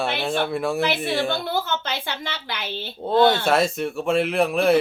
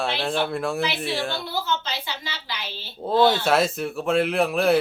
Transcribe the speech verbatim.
นะครับพี่น้องไปสืบพวกนู้เขาไปสำนักใดโอ้ยสายสืบก็ไม่ได้เรื่องเลย